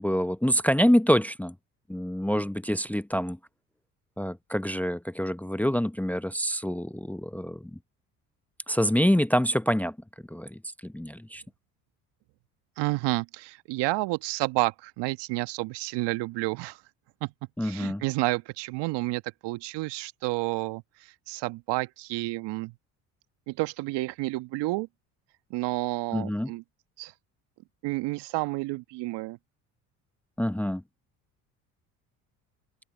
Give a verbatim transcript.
Было вот. Ну, с конями точно. М, может быть, если там, э, как же, как я уже говорил, да, например, с л э, со змеями там всё понятно, как говорится, для меня лично. Мгм. Я вот собак, знаете, не особо сильно люблю. Мгм. Не знаю почему, но у меня так получилось, что собаки, м, не то чтобы я их не люблю, но, Мгм. м, т н не самые любимые. Мгм.